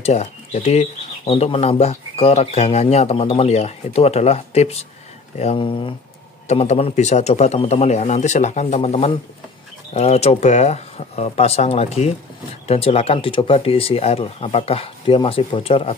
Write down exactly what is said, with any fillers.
aja. Jadi untuk menambah keregangannya teman-teman ya, itu adalah tips yang teman-teman bisa coba teman-teman ya. Nanti silahkan teman-teman e, coba e, pasang lagi dan silahkan dicoba diisi air apakah dia masih bocor